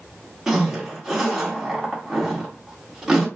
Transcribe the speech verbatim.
(no speech)